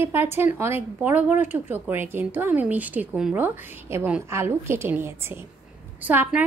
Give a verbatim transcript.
পাচ্ছেন অনেক বড় বড় টুকরো করে কিন্তু আমি মিষ্টি কুমড়ো এবং আলু কেটে নিয়েছি। সো আপনারা